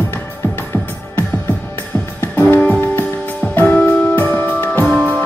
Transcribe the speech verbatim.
(no speech)